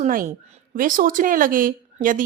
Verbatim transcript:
सुनाई। वे सोचने लगे, यदि